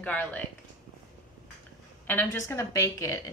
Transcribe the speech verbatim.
garlic. And I'm just gonna bake it